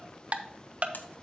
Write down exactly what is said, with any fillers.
(no speech)